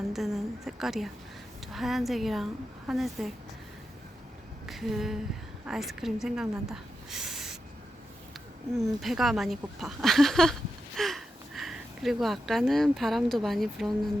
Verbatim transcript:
만드는 색깔이야. 저 하얀색이랑 하늘색 그 아이스크림 생각난다. 음, 배가 많이 고파. 그리고 아까는 바람도 많이 불었는데